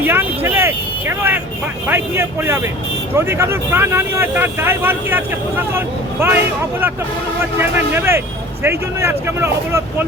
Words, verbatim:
Young ছেলে কেন এক বাইক নিয়ে পড়ে যাবে? যদি কারোর প্রাণহানি হয় তার ড্রাইভার কি আজকে প্রশাসন বা এই অবরোধটা চেয়ারম্যান নেবে? সেই জন্যই আজকে আমরা অবরোধ